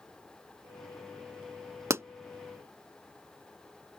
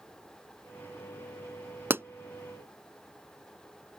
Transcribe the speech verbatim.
(no speech)